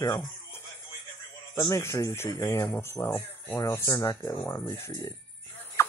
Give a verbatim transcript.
You know. But make sure you treat your animals well, or else they're not going to want to be treated.